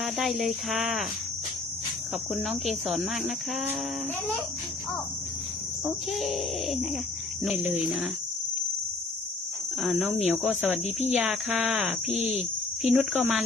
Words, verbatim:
ได้เลยค่ะขอบคุณน้องเกสรมากนะคะโอเคนะคะนี่เลยนะน้องเหมียวก็สวัสดีพี่ยาค่ะพี่พี่นุชก็มา